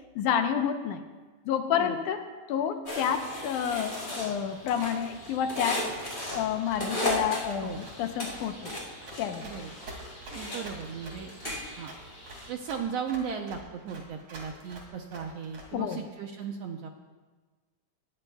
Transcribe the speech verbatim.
जाणीव होत नाही. जोपर्यंत तो त्याच प्रमाणे किंवा त्याच मार्गी त्याला तसंच होतं त्याने. बरोबर. म्हणजे हां, ते समजावून द्यायला लागतं थोडक्यात त्याला की कसं आहे, सिच्युएशन समजावून